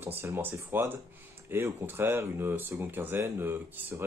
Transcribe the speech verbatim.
potentiellement assez froide, et au contraire une seconde quinzaine qui serait